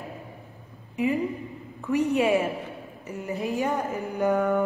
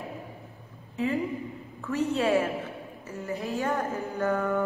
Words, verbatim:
une cuillère اللي هي